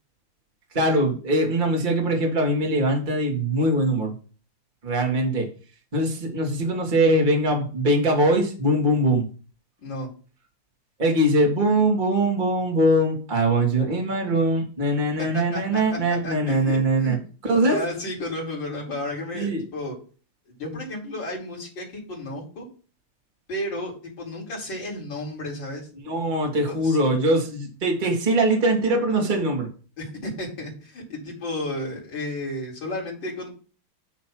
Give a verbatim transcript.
Claro, eh, una música que por ejemplo a mí me levanta de muy buen humor, realmente. No sé, si- no sé si conoces Venga, Venga Boys, Boom Boom Boom. No. El que dice boom, boom, boom, boom, I want you in my room. Na, na, na, na, na, na, na, na, na, na, na, na. ¿Conoces? Ah, sí, conozco, conozco. Ahora que me, Sí. tipo, yo por ejemplo, hay música que conozco, pero tipo, nunca sé el nombre, ¿sabes? No, te Tipo, sí. juro, yo s- te, te sé la letra entera, pero no sé el nombre. Y tipo, eh, solamente con